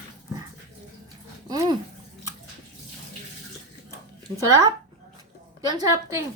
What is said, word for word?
Hmm. Ang sarap. Ito ang sarap, ting.